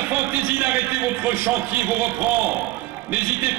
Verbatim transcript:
Fantaisie d'arrêter votre chantier vous reprend. N'hésitez